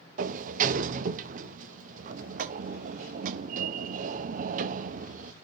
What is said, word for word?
(no speech)